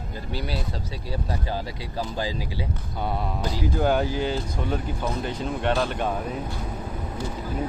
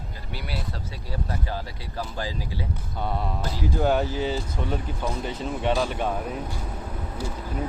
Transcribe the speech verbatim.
गर्मी में सबसे कि अपना ख्याल रखें, कम बाहर निकले। हाँ, बाकी जो है ये सोलर की फाउंडेशन वगैरह लगा रहे हैं, ये कितनी